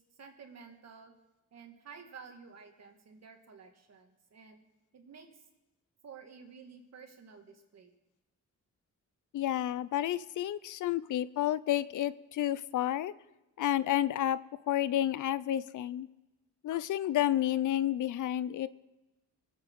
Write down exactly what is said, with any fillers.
sentimental, and high-value items in their collections, and it makes for a really personal display. Yeah, but I think some people take it too far and end up hoarding everything, losing the meaning behind it.